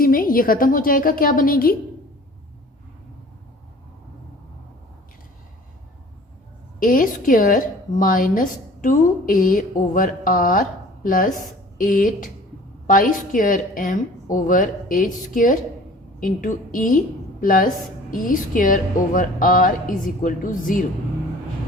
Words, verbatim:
में ये खत्म हो जाएगा, क्या बनेगी, ए square minus two A over are plus eight pi square M over H square into E plus E square over are is equal to zero.